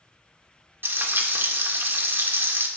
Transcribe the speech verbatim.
(no speech)